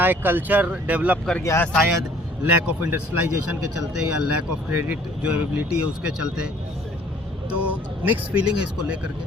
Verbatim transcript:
एक culture develop कर गया है, शायद लैक ऑफ इंडस्ट्रियलाइजेशन के चलते या लैक ऑफ क्रेडिट जो अवेलेबिलिटी है उसके चलते, तो मिक्स फीलिंग है इसको लेकर के।